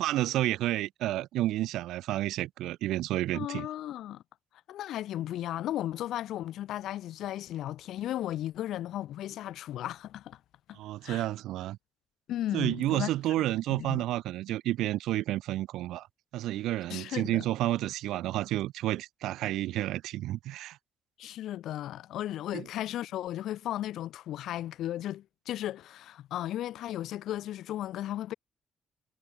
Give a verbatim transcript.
饭的时候也会呃用音响来放一些歌，一边做一边听。啊，那还挺不一样。那我们做饭的时候，我们就大家一起坐在一起聊天，因为我一个人的话，我不会下厨啦。哦，这样子吗？对，嗯，如果是我们多人做饭的话，可能就一边做一边分工吧。但是一个人静静是的，做饭或者洗碗的话就，就会打开音乐来听。是的，我我开车的时候，我就会放那种土嗨歌，就就是，嗯、因为它有些歌就是中文歌，它会被